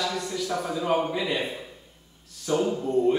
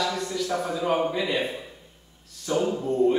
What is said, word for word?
que você está fazendo algo benéfico. São boas